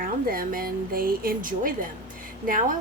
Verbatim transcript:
around them and they enjoy them. Now